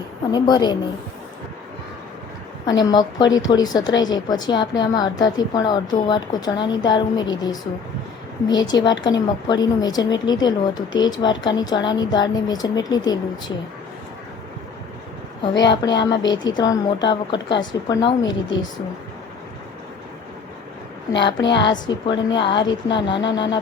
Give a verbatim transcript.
અને બરે નહીં. અને મગફળી થોડી સતરાઈ જાય પછી આપણે આમાં અડધાથી પણ અડધો વાટકો ચણાની દાળ ઉમેરી દઈશું. મેં જે વાટકાની મગફળીનું મેજરમેન્ટ લીધેલું હતું તે જ વાટકાની ચણાની દાળને મેજરમેન્ટ લીધેલું છે. હવે આપણે આમાં બેથી ત્રણ મોટા કટકા શ્રીફળના ઉમેરી દઈશું. અને આપણે આ શ્રીફળને આ રીતના નાના નાના